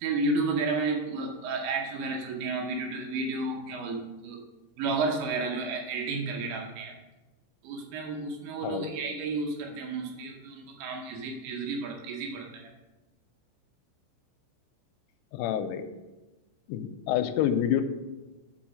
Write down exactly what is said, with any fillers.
तो यूट्यूब वगैरह में जो एड्स वगैरह चलते हैं, वीडियो वीडियो क्या बोलते, ब्लॉगर्स वगैरह जो एडिटिंग करके डालते हैं, तो उसमें उसमें वो लोग हाँ एआई का यूज़ करते हैं मोस्टली, तो उनको काम इजी इजीली पड़ता इजी पड़ता है। हाँ भाई, आजकल वीडियो